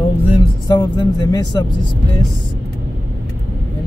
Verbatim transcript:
Some of them, some of them they mess up this place.